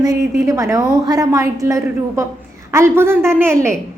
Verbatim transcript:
രീതിയിൽ മനോഹരമായിട്ടുള്ള ഒരു രൂപം, അത്ഭുതം തന്നെയല്ലേ?